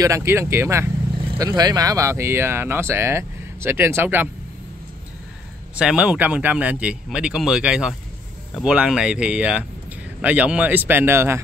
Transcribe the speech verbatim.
chưa đăng ký đăng kiểm ha. Tính thuế má vào thì nó sẽ sẽ trên sáu trăm. Xe mới một trăm phần trăm nè anh chị, mới đi có mười cây thôi. Vô lăng này thì nó giống Xpander ha.